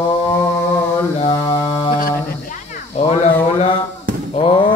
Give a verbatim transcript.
Hola. Hola, hola. Hola.